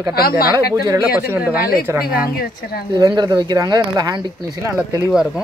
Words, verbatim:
கட்ட முடியாதனால பூஜை அறையில பசுங்கள்ட்ட வாங்கி வச்சிடறாங்க. இது வெங்கலத்தை வைக்கிறாங்க. நல்லா ஹேண்டிக் ஃபினிஷிங்லாம் நல்லா தெளிவாக இருக்கும்.